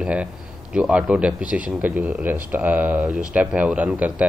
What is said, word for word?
है जो auto depreciation का जो जो स्टेप है वो रन करता है।